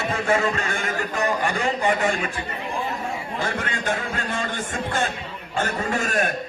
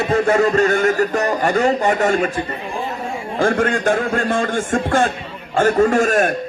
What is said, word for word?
Dharmapuri railway திட்டம் அதுவும் பாட்டாளி கட்சிக்கு. அதன் பிறகு தருமபுரி மாவட்டத்தில் சிப்காட் அதை கொண்டு வர